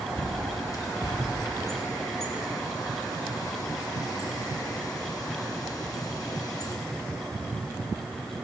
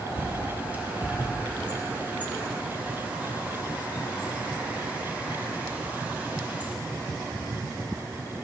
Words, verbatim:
(no speech)